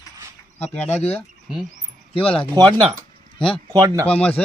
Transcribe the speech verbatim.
આ પેડા જોયા હમ કેવા લાગે ખોડના હે ખોડના કોમર્સ